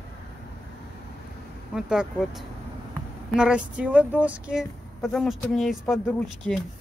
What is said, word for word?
Вот так вот нарастила доски, потому что мне из-под ручки